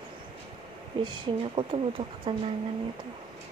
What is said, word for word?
Bising, aku tuh butuh ketenangan itu.